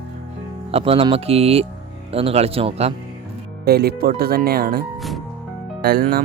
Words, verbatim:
അപ്പോൾ നമുക്ക് ഈ ഒന്ന് കളിച്ച് നോക്കാം. ഹെലിപോർട്ട് തന്നെയാണ്. അതിൽ